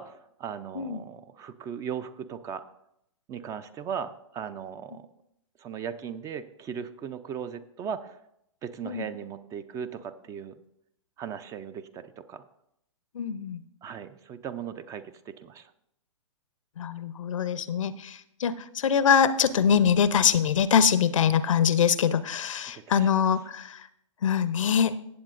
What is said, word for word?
あうん。の、服洋服とかに関しては、あの、その夜勤で着る服のクローゼットは別の部屋うん。に持っていくとかっていう話し合いをできたりとか、うんうん。はい、そういったもので解決できました。なるほどですね。じゃ、それはちょっとね、めでたしめでたしみたいな感じですけど、めでたあのしです。うん、ね。